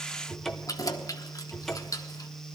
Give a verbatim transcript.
(no speech)